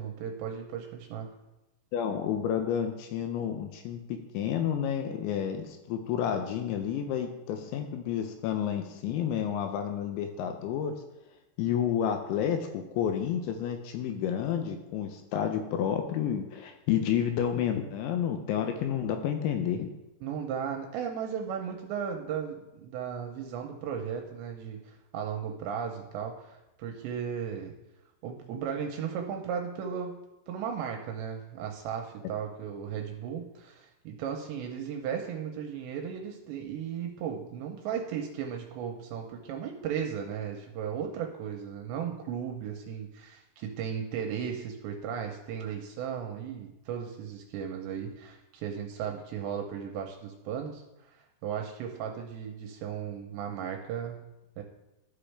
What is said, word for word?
Pode, pode continuar. Então, o Bragantino, um time pequeno, né? É, estruturadinho ali, vai estar sempre beliscando lá em cima, é uma vaga na Libertadores. E o Atlético, o Corinthians, né? Time grande, com estádio próprio e, e dívida aumentando, tem hora que não dá para entender. Não dá, né? É, mas é- vai muito da, da, da visão do projeto, né? De a longo prazo e tal. Porque o, o Bragantino foi comprado pelo, por uma marca, né? A S A F e tal, que é o Red Bull. Então, assim, eles investem muito dinheiro e eles e, pô, não vai ter esquema de corrupção, porque é uma empresa, né? Tipo, é outra coisa, né? Não é um clube, assim, que tem interesses por trás, tem eleição e todos esses esquemas aí que a gente sabe que rola por debaixo dos panos. Eu acho que o fato de, de ser um- uma marca